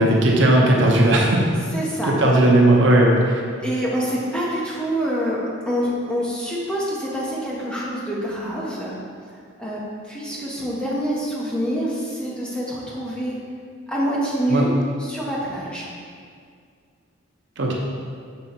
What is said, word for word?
Il y avait quelqu'un qui a perdu la C'est qui a ça. perdu la mémoire. Ouais, ouais. Et on sait pas du tout, heu, on on suppose qu'il s'est passé quelque chose de grave, heu, puisque son dernier souvenir, c'est de s'être retrouvé à moitié Ouais. nu sur la plage. OK.